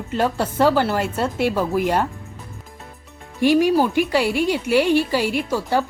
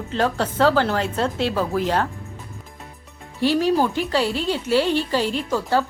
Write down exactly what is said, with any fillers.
पिठलं कसं बनवायचं ते बघूया। ही मी मोठी कैरी घेतली, ही कैरी तोतापुरी